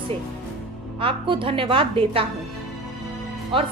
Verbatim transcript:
से आपको धन्यवाद देता हूँ और